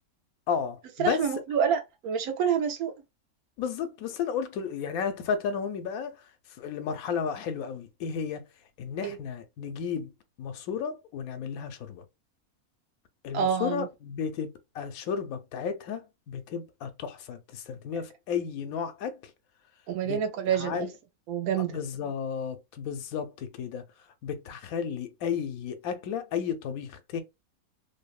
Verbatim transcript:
آه، بس لحمة بس مسلوقة لأ، مش هاكلها مسلوقة. بالضبط، بس أنا قُلت ل يعني أنا اتفقت أنا وأمي بقى ف لمرحلة حلوة أوي، إيه هي؟ إن إيه؟ إحنا نجيب ماسورة ونعمل لها شوربة. آه. الماسورة بتبقى الشوربة بتاعتها بتبقى تحفة، بتستخدميها في أي نوع أكل ومليانة كولاجين بتع أصلًا آه وجامدة. بالضبط، بالضبط كده، بتخلّي أي أكلة، أي طبيخ ت